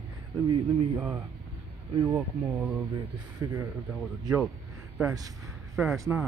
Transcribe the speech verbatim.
Let me let me uh let me walk more a little bit to figure out if that was a joke. Fast Fast Nine.